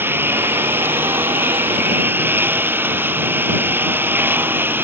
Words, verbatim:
(no speech)